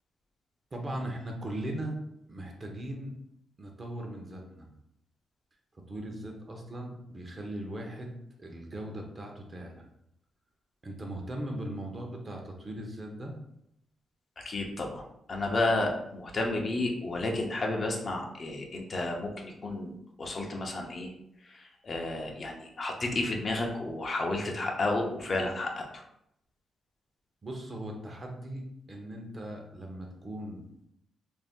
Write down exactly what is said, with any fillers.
طبعا احنا كلنا محتاجين نطور من ذاتنا. تطوير الذات اصلا بيخلي الواحد الجودة بتاعته تعلى. انت مهتم بالموضوع بتاع تطوير الذات ده؟ أكيد طبعا، أنا بقى مهتم بيه، ولكن حابب أسمع إيه أنت ممكن يكون وصلت مثلا إيه. آه يعني حطيت إيه في دماغك وحاولت تحققه وفعلا حققته. بص، هو التحدي ان انت لما تكون